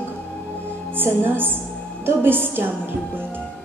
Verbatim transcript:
Це нас до безтями любити.